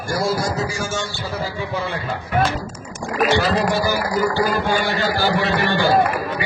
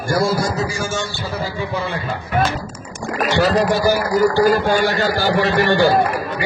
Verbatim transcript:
যেমন থাকবে বিনোদন, সাথে থাকবে পড়ালেখা। সর্বপ্রথম গুরুত্বপূর্ণ পড়ালেখার, তারপরে বিনোদন।